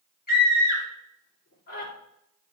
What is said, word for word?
(no speech)